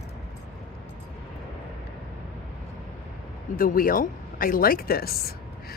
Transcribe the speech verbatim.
The wheel, I like this.